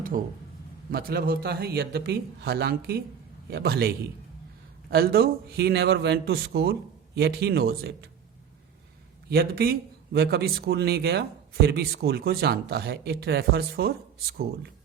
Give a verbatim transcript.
तो मतलब होता है यद्यपि, हालांकि या भले ही। Although he never went to school, yet he knows it. यद्यपि वह कभी स्कूल नहीं गया, फिर भी स्कूल को जानता है। It refers for school.